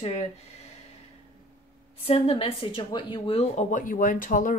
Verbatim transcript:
to send the message of what you will or what you won't tolerate.